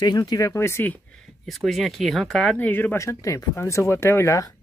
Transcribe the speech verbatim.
Se vocês não tiver com esse, esse coisinha aqui arrancado, aí dura bastante tempo. Além disso, eu vou até olhar